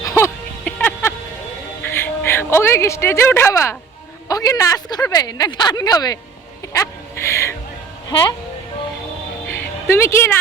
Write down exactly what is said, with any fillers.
ওকে কি স্টেজে উঠাবা? ও কি নাচ করবে না গান গাবে? হ্যাঁ তুমি কি